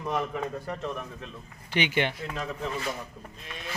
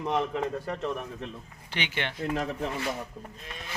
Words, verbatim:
ਮਾਲਕਾਂ ਨੇ ਦੱਸਿਆ ਚੌਦਾਂ ਕਿਲੋ। ਠੀਕ ਹੈ, ਇੰਨਾ ਕੁ ਪਿਆਉਣ ਦਾ ਹੱਕ ਵੀ।